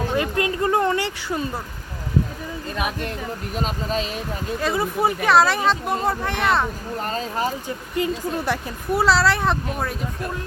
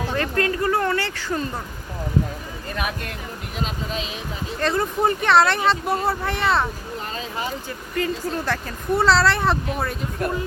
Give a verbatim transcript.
এই প্রিন্টগুলো অনেক সুন্দর। এর আগে এগুলো ডিজাইন আপনারা এর আগে এগুলো ফুল কি আড়াই হাত বহর ভাইয়া? ফুল আড়াই হাত। এই যে প্রিন্টগুলো দেখেন ফুল আড়াই হাত বহর। এই যে ফুল